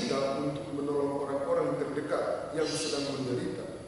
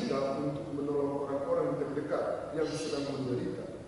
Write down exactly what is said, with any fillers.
untuk menolong orang-orang terdekat yang sedang menderita.